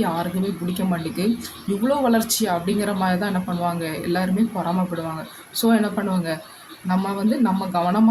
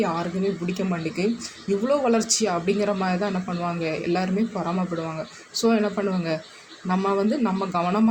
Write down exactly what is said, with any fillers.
யாருக்குமே பிடிக்க மாட்டேங்குது. இவ்வளோ வளர்ச்சி அப்படிங்கிற மாதிரி தான் என்ன பண்ணுவாங்க, எல்லாருமே பொறாமப்படுவாங்க. ஸோ என்ன பண்ணுவாங்க, நம்ம வந்து நம்ம கவனமாக